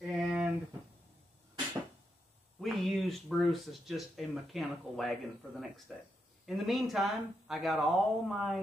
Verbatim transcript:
And we used Bruce as just a mechanical wagon for the next day. In the meantime, I got all my